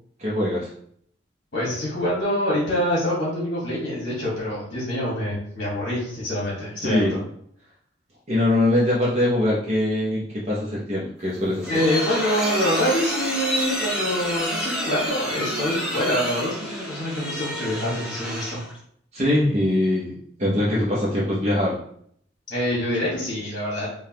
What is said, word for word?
¿Qué juegas? Pues estoy jugando, ahorita estaba jugando League of Legends, de hecho, pero Dios mío, me, me aburrí, sinceramente, estoy harto. Sí. Y normalmente, aparte de jugar, ¿qué, qué pasas el tiempo? ¿Qué sueles hacer? Eh, bueno, la verdad es que cuando no estoy jugando, estoy fuera, la verdad es una persona que me gusta mucho viajar, si te soy honesto. Sí, y entonces que tu pasatiempo es viajar. Eh, yo diría que sí, la verdad.